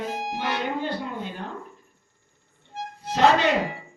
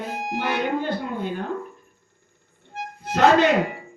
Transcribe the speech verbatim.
ఏం చేస్తున్నావు నేను? స్వామి